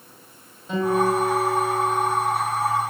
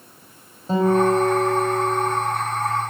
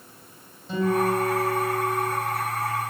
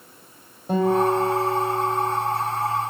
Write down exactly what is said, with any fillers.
(no speech)